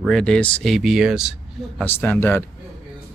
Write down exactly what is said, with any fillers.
rear disc, A B S, a standard